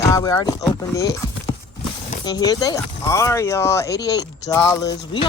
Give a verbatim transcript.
Uh, we already opened it. And here they are, y'all. eighty-eight dollars. We